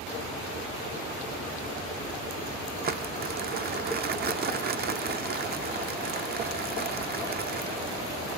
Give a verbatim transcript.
(no speech)